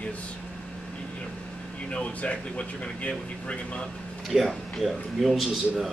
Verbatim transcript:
is, you know, you know exactly what you're going to get when you bring them up. Yeah, yeah, mules is enough.